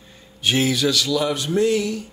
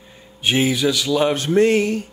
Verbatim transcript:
Jesus loves me.